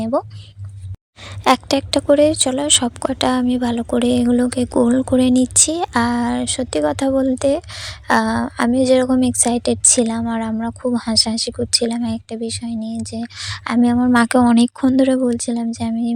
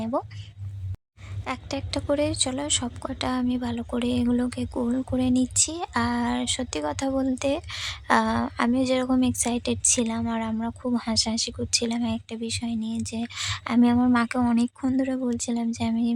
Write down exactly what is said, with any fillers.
নেব। একটা একটা করে চলো সব কটা আমি ভালো করে এগুলোকে গোল করে নিচ্ছি। আর সত্যি কথা বলতে আমি যেরকম এক্সাইটেড ছিলাম আর আমরা খুব হাসাহাসি করছিলাম একটা বিষয় নিয়ে, যে আমি আমার মাকে অনেকক্ষণ ধরে বলছিলাম যে আমি